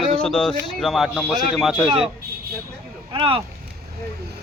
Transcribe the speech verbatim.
দুশো দশ গ্রাম আট নম্বর সিটে মাছ হয়েছে।